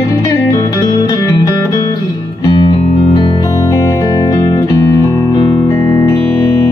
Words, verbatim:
(no speech)